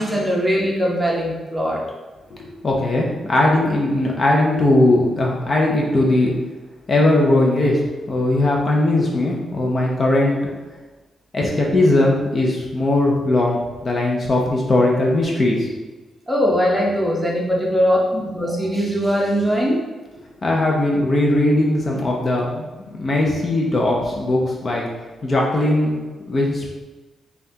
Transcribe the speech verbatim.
and a really compelling plot. Okay, adding in, adding to uh, adding it to the ever-growing list. Uh, you have convinced me. Uh, my current escapism is more along the lines of historical mysteries. Oh, I like those. Any particular author or series you are enjoying? I have been rereading some of the Macy Dobbs books by Jacqueline Winch-